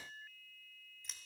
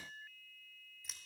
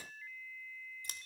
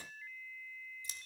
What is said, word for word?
(no speech)